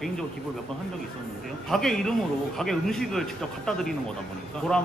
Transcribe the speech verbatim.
개인적으로 기부를 몇 번 한 적이 있었는데요. 가게 이름으로 가게 음식을 직접 갖다 드리는 거다 보니까 보람